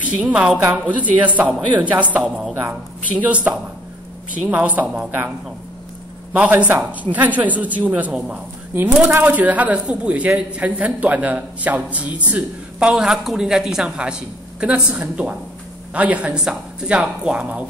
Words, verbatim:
平毛钢，我就直接扫毛，因为有人加扫毛钢，平就是扫嘛，平毛扫毛钢哦，毛很少，你看蚯蚓是不是几乎没有什么毛？你摸它会觉得它的腹部有些很很短的小棘刺，包括它固定在地上爬行，可那刺很短，然后也很少，这叫寡毛